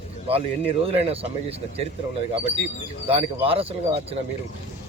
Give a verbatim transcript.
వాళ్ళు ఎన్ని రోజులైనా సమ్మె చేసిన చరిత్ర ఉన్నది కాబట్టి దానికి వారసులుగా వచ్చిన మీరు